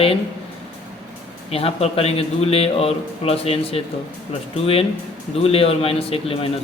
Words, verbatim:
N, यहाँ पर करेंगे दो ले और प्लस एन से तो प्लस टू एन, दो ले और माइनस एक ले माइनस